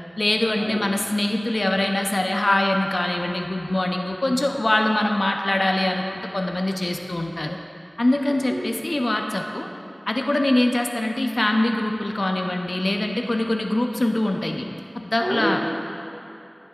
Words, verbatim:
లేదు అంటే మన స్నేహితులు ఎవరైనా సరే హాయ్ అని కానివ్వండి, గుడ్ మార్నింగ్ కొంచెం వాళ్ళు మనం మాట్లాడాలి అనుకుంటే కొంతమంది చేస్తూ ఉంటారు. అందుకని చెప్పేసి ఈ వాట్సాపు. అది కూడా నేనేం చేస్తానంటే ఈ ఫ్యామిలీ గ్రూపులు కానివ్వండి, లేదంటే కొన్ని కొన్ని గ్రూప్స్ ఉంటూ ఉంటాయి. పద్దాకలా